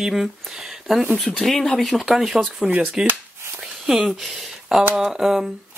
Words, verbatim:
Dann um zu drehen habe ich noch gar nicht rausgefunden, wie das geht. Aber ähm,